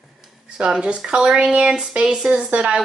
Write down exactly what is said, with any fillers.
So I'm just coloring in spaces that I